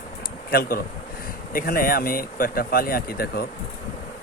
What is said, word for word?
খেয়াল করো, এখানে আমি কয়েকটা ফালি আঁকি। দেখো